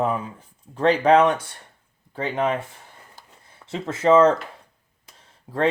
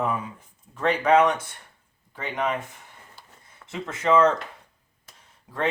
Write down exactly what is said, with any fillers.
Um, great balance, great knife, super sharp, great.